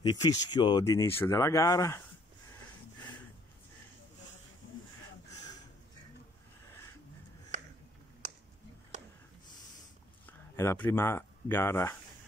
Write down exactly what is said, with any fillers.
il fischio d'inizio della gara. È la prima gara